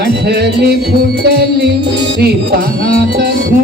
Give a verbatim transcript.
फुटली ती पाहत